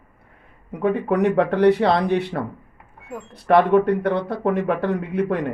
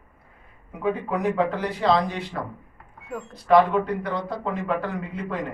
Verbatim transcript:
ఇంకోటి కొన్ని బట్టలు వేసి ఆన్ చేసినాం, స్టార్ట్ కొట్టిన తర్వాత కొన్ని బట్టలు మిగిలిపోయినాయి.